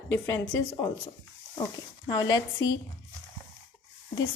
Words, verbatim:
differences also. Okay, now let's see this